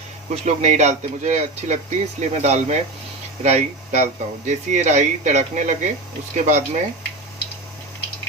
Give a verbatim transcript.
कुछ लोग नहीं डालते, मुझे अच्छी लगती है इसलिए मैं दाल में राई डालता हूँ। जैसे ये राई तड़कने लगे उसके बाद में